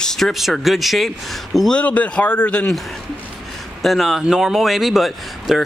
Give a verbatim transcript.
strips are good shape. A little bit harder than than uh, normal maybe, but they're